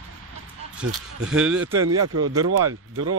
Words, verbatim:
Ten, jak Дерваль, Дерваль.